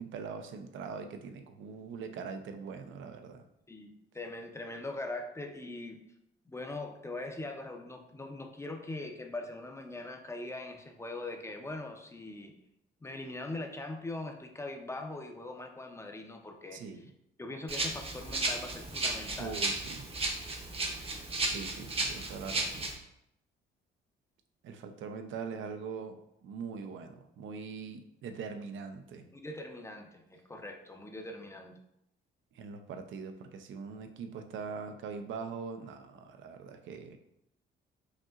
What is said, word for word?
un pelado centrado y que tiene un carácter bueno, la verdad. Sí, tremen- tremendo carácter y bueno, te voy a decir algo, Raúl, no, no, no quiero que, que el Barcelona mañana caiga en ese juego de que, bueno, si me eliminaron de la Champions, estoy cabizbajo y juego mal con el Madrid, no, porque Sí, yo pienso que ese factor mental va a ser fundamental. uy, sí, sí, sí, tienes toda la razón. El factor mental es algo muy bueno, muy Muy determinante determinante, es correcto, muy determinante. en los partidos, porque si un equipo está cabizbajo, no, la verdad es que